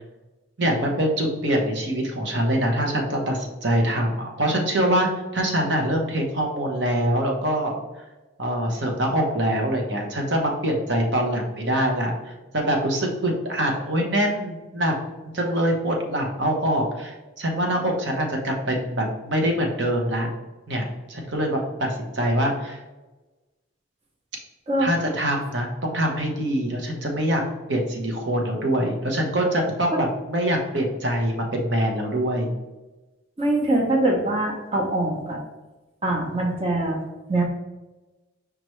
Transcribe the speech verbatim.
เนี่ยมันเป็นจุดเปลี่ยนในชีวิตของฉันเลยนะถ้าฉันจะตัดสินใจทำอ่ะเพราะฉันเชื่อว่าถ้าฉันน่ะเริ่มเทคฮอร์โมนแล้วแล้วก็เอ่อเสริมหน้าอกแล้วอะไรเงี้ยฉันจะมาเปลี่ยนใจตอนหลังไม่ได้ละจะแบบรู้สึกอึดอัดโอ๊ยแน่นหนักจังเลยปวดหลังเอาออกฉันว่าหน้าอกฉันอาจจะกลับเป็นแบบไม่ได้เหมือนเดิมละเนี่ยฉันก็เลยแบบตัดสินใจว่าก็ถ้าจะทำนะต้องทำให้ดีแล้วฉันจะไม่อยากเปลี่ยนซิลิโคนแล้วด้วยแล้วฉันก็จะต้องแบบไม่อยากเปลี่ยนใจมาเป็นแมนแล้วด้วย ไม่เธอถ้าเกิดว่าเอาออกอ่ะอ่ามันจะ